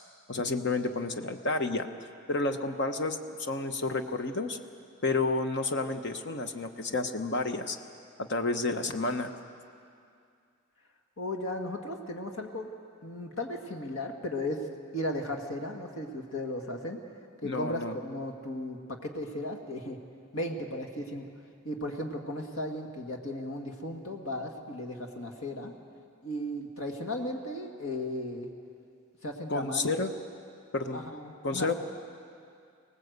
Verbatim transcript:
O sea, simplemente pones el altar y ya. Pero las comparsas son estos recorridos, pero no solamente es una, sino que se hacen varias a través de la semana. O ya nosotros tenemos algo mm, tal vez similar, pero es ir a dejar cera. No sé si ustedes los hacen. Que No, compras no. como tu paquete de ceras de veinte, por así decirlo. Y por ejemplo, conoces a alguien que ya tiene un difunto, vas y le dejas una cera. Y tradicionalmente eh, se hacen Con tamales. cera, perdón, Ajá, con cera, una,